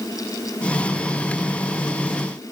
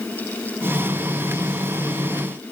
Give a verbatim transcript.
(no speech)